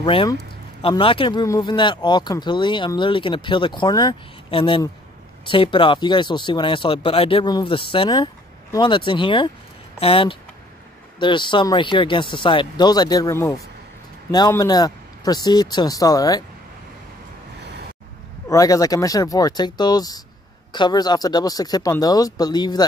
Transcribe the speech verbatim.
rim. I'm not going to be removing that all completely. I'm literally going to peel the corner and then tape it off. You guys will see when I install it. But I did remove the center one that's in here, and there's some right here against the side. Those I did remove. Now I'm going to proceed to install it, right? Alright guys, like I mentioned before, take those covers off the double stick tip on those, but leave that